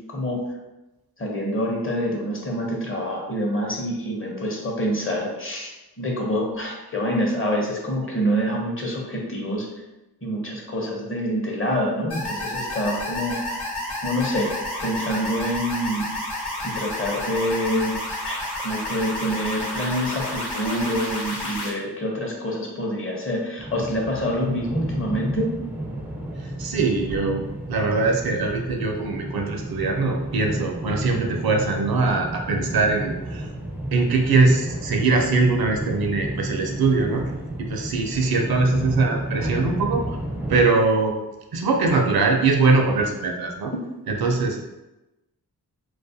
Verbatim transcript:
como saliendo ahorita de algunos temas de trabajo y demás, y, y me he puesto a pensar de cómo, te imaginas, a veces como que uno deja muchos objetivos y muchas cosas de, de lado, ¿no? Entonces estaba como, no, no sé, pensando en, en tratar de, como que de tener planes a futuro y, y ver qué otras cosas podría hacer. ¿A usted le ha pasado lo mismo últimamente? Sí, yo, la verdad es que ahorita yo como me encuentro estudiando, pienso, bueno, siempre te fuerzan, ¿no? A, a pensar en, en qué quieres seguir haciendo una vez termine pues el estudio, ¿no? Y pues sí, sí siento a veces esa presión un poco, pero supongo que es natural y es bueno ponerse metas, ¿no? Entonces,